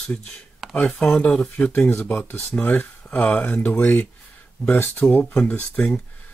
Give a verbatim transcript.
I found out a few things about this knife uh, and the way best to open this thing.